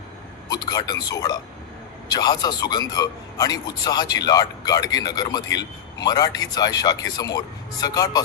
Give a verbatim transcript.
उद्घाटन सोहळा. चहाचा सुगंध आणि उत्साहाची लाट गाडगे नगरमधील मराठी चाय शाखेसमोर सकाळपासून